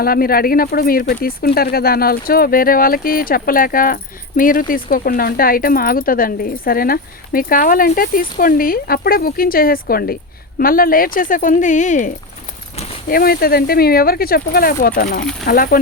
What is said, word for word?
అలా మీరు అడిగినప్పుడు మీరు తీసుకుంటారు కదా అనొచ్చు. వేరే వాళ్ళకి చెప్పలేక మీరు తీసుకోకుండా ఉంటే ఐటెం ఆగుతుందండి, సరేనా? మీకు కావాలంటే తీసుకోండి, అప్పుడే బుకింగ్ చేసేసుకోండి. మళ్ళీ లేట్ చేసే కొంది ఏమవుతుందంటే మేము ఎవరికి చెప్పుకోలేకపోతున్నాం. అలా కొన్ని